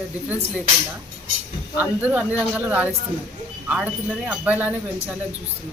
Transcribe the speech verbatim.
Difference లేకుండా అందరూ అన్ని రంగాల్లో రాణిస్తున్నారు. ఆడపిల్లని అబ్బాయిలానే పెంచాలి అని చూస్తున్నారు.